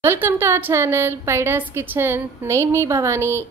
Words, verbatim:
Welcome to our channel పైడాస్ kitchen. నేను మీ భవానీ.